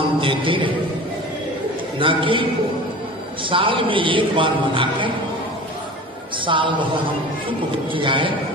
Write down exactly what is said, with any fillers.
देते रहे, न कि साल में एक बार मनाकर साल भर हम सुख भुग जाए।